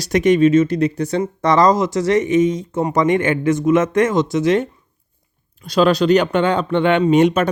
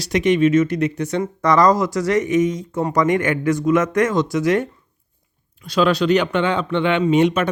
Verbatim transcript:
থেকে এই ভিডিওটি দেখতেছেন তারাও হচ্ছে যে এই কোম্পানির অ্যাড্রেসগুলোতে হচ্ছে যে সরাসরি আপনারা আপনারা মেল পাঠাতে